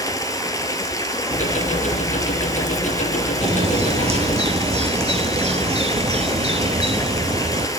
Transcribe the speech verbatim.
(no speech)